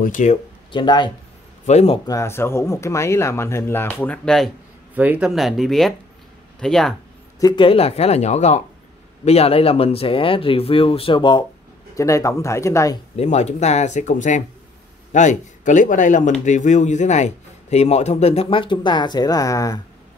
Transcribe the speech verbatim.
mười triệu. Trên đây với một à, sở hữu một cái máy là màn hình là Full hát đê với tấm nền đê bê ét. Thấy chưa? Thiết kế là khá là nhỏ gọn. Bây giờ đây là mình sẽ review sơ bộ trên đây, tổng thể trên đây để mời chúng ta sẽ cùng xem. Đây, clip ở đây là mình review như thế này. Thì mọi thông tin thắc mắc chúng ta sẽ là